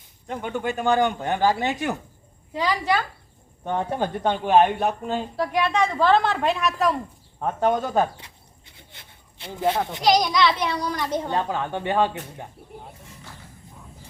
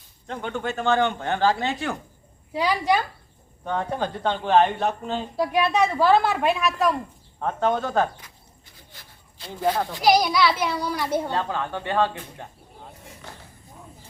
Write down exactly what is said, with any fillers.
ચમ ગટુભાઈ તમારે આમ ભયાન રાગ નહીં થયું કેમ જમ તો આ ચમ હજુ તાણ કોઈ આવી લાગતું નહીં તો કહેતા તું બરો માર ભાઈને હાથતા હું હાથતા હો જો તાર અહીં બેઠા તો એ ના બે હું હમણાં બેહવા લા પણ હાલ તો બેહા કે બુડા